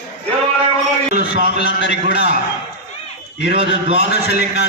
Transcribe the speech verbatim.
స్వాములందరికీ కూడా ఈరోజు ద్వాదశ లింగాలు